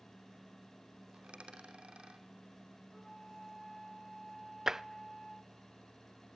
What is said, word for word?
(no speech)